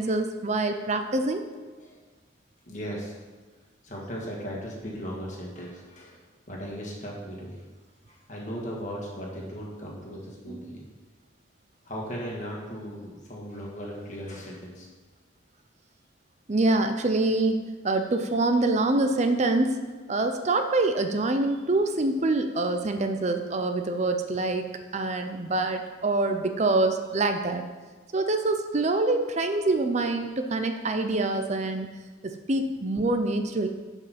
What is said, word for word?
while practicing? Yes, sometimes I try to speak longer sentence, but I get stuck midway. I know the words, but they don't come together smoothly. How can I learn to form longer and clearer sentence? Yeah, actually, uh, to form the longer sentence, uh, start by uh, joining two simple uh, sentences uh, with the words like and, but, or because, like that. So, this is slowly trains your mind to connect ideas and speak more natural.